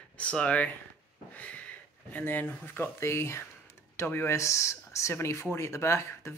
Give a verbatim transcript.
So, and then we've got the W S seventy forty at the back, the